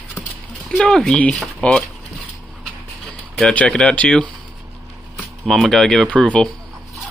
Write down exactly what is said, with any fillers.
Lovey. Oh, gotta check it out too. Mama gotta give approval.